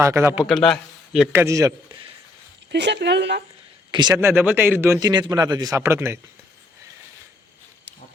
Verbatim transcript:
हा कसा पकडला एका दिवसात खिशात घालू ना खिशात नाही डबल त्या दोन तीन आहेत पण आता ते सापडत नाहीत